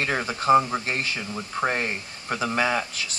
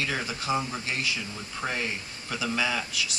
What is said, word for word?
Later, the congregation would pray for the match